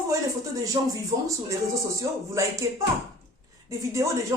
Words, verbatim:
Vous voyez des photos de gens vivants sur les réseaux sociaux, vous ne likez pas. Des vidéos de gens